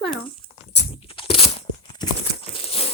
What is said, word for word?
Bueno.